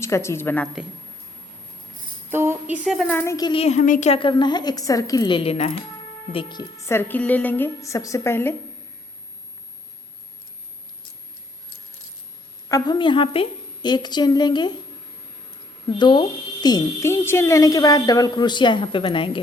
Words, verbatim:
का चीज़ बनाते हैं। तो इसे बनाने के लिए हमें क्या करना है, एक सर्किल ले लेना है। देखिए सर्किल ले लेंगे सबसे पहले। अब हम यहाँ पे एक चेन लेंगे, दो, तीन तीन चेन लेने के बाद डबल क्रोशिया यहाँ पे बनाएंगे।